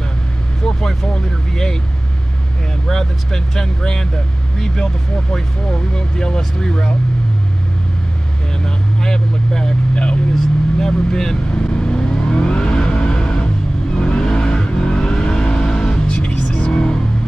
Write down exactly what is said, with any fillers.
four point four liter V eight, and rather than spend ten grand to rebuild the four point four, we went with the L S three route, and uh, I haven't looked back. No. It has never been. Jesus.